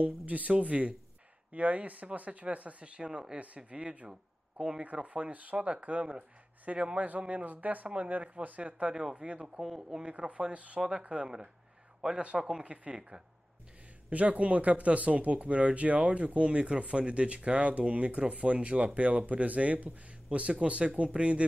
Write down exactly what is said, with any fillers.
de se ouvir. E aí, se você estivesse assistindo esse vídeo com o microfone só da câmera, seria mais ou menos dessa maneira que você estaria ouvindo com o microfone só da câmera. Olha só como que fica. Já com uma captação um pouco melhor de áudio, com um microfone dedicado, um microfone de lapela, por exemplo, você consegue compreender